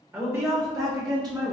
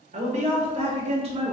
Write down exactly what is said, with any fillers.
I will be off back again to my